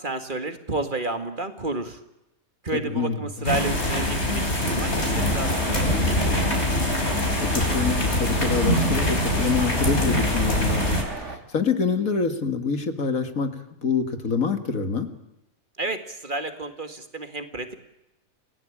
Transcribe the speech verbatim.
sensörleri toz ve yağmurdan korur. Köyde bu bakımı sırayla üstüne Sence gönüllüler arasında bu işi paylaşmak bu katılımı artırır mı? Evet, sırayla kontrol sistemi hem pratik